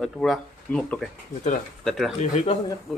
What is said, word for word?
একটু পুরা মুখটাকে ভিতরে ভিতরে